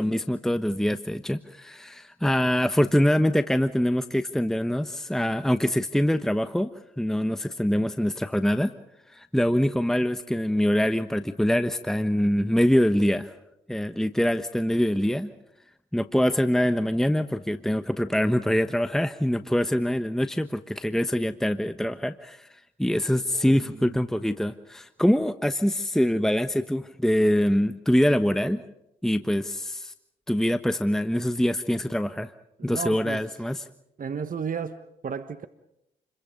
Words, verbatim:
lo mismo todos los días, de hecho. Ah, afortunadamente acá no tenemos que extendernos, ah, aunque se extiende el trabajo, no nos extendemos en nuestra jornada. Lo único malo es que mi horario en particular está en medio del día, eh, literal está en medio del día. No puedo hacer nada en la mañana porque tengo que prepararme para ir a trabajar y no puedo hacer nada en la noche porque regreso ya tarde de trabajar. Y eso sí dificulta un poquito. ¿Cómo haces el balance tú de mm, tu vida laboral y pues tu vida personal en esos días que tienes que trabajar doce No, horas pues más? en esos días prácticamente